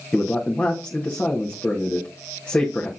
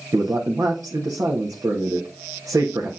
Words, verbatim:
He would laugh and lapse into silence for a minute, save perhaps